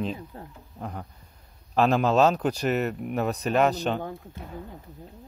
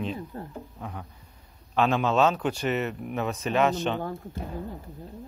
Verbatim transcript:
Ні. Ні, так. Ага. А на Маланку чи на Василя? А, що? На Маланку, то, то,